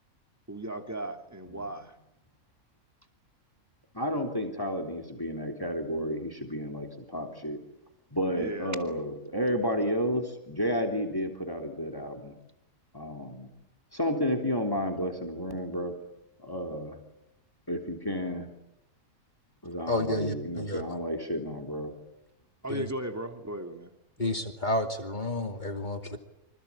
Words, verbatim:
Who y'all got and why? I don't think Tyler needs to be in that category. He should be in like some pop shit. But yeah. uh, everybody else, J I D did put out a good album. Um, something, if you don't mind blessing the room, bro, uh, if you can. Cause I, oh, yeah, yeah, you know, yeah. I don't like shitting on, bro. Oh, yeah, go ahead, bro. Go ahead, man. Peace and power to the room. Everyone, please.